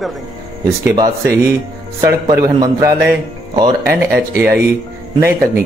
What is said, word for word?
इसके बाद से ही सड़क परिवहन मंत्रालय और एन एच ए आई नई तकनीक